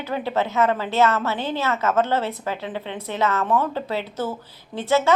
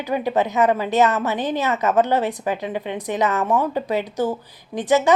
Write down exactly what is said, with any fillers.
అటువంటి పరిహారం అండి. ఆ మనీని ఆ కవర్లో వేసి పెట్టండి ఫ్రెండ్స్. ఇలా అమౌంట్ పెడుతూ నిజంగా